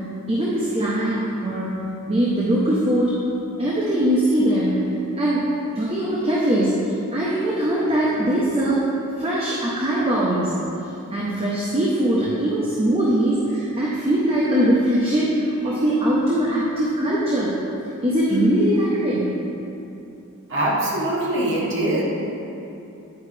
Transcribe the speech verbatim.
even the slang or be it the local food, everything you see there. And talking about cafes, I even heard that they serve fresh acai bowls and fresh seafood and even smoothies that feel like a reflection of the outdoor active culture. Is it really that way? Absolutely, it is.